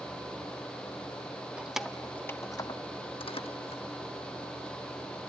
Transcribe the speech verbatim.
(no speech)